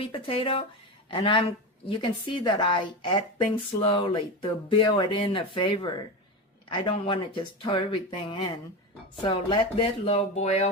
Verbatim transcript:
sweet potato, and I'm you can see that I add things slowly to build it in a flavor. I don't want to just throw everything in. So let that low boil